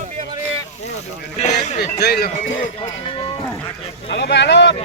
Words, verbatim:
Halo, Pak. Halo.